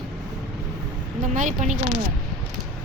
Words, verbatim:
இந்த மாதிரி பண்ணிக்கோங்க.